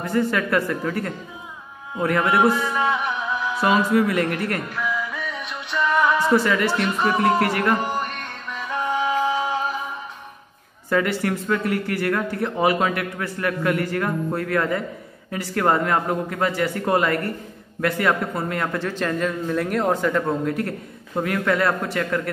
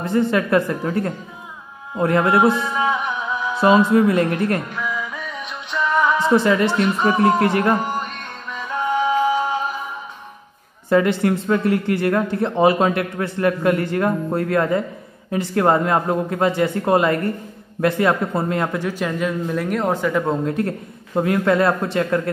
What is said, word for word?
इसे सेट कर सकते हो, ठीक है। और यहाँ पे देखो सॉन्ग्स भी मिलेंगे, ठीक है। इसको सेटेस्ट थीम्स पे क्लिक कीजिएगा, सेटेस्ट थीम्स पे क्लिक कीजिएगा, ठीक है। ऑल कॉन्टैक्ट पे सिलेक्ट कर लीजिएगा, कोई भी आ जाए। एंड इसके बाद में आप लोगों के पास जैसी कॉल आएगी वैसे ही आपके फ़ोन में यहाँ पे जो चेंजेस मिलेंगे और सेटअप होंगे, ठीक है। तो अभी हम पहले आपको चेक करके